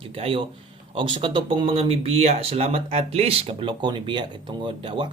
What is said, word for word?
Jud kayo. Og sa kadto pong mga mibiya, salamat at least kabalo ko ni biya kay tungod uh,